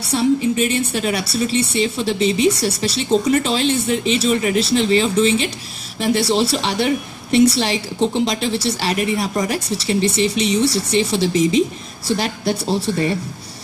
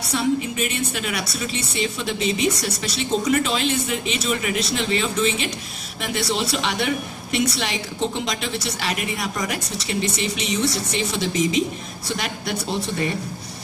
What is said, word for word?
Some ingredients that are absolutely safe for the babies, especially coconut oil is the age-old traditional way of doing it. Then there's also other things like cocoa butter which is added in our products which can be safely used. It's safe for the baby. So that, that's also there.